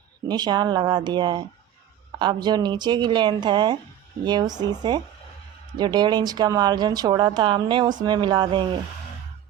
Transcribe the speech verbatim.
निशान लगा दिया है। अब जो नीचे की लेंथ है ये उसी से जो डेढ़ इंच का मार्जिन छोड़ा था हमने उसमें मिला देंगे।